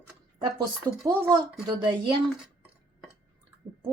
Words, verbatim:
та поступово додаємо